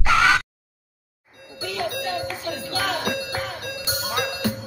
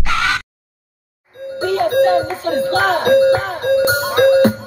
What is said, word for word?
B S M, this one's live.